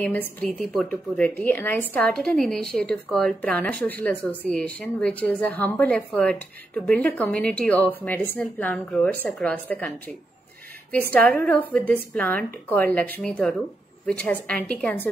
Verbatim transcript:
My name is Preeti Pottupureddy, and I started an initiative called Prana Social Association, which is a humble effort to build a community of medicinal plant growers across the country. We started off with this plant called Lakshmi Taru, which has anti-cancer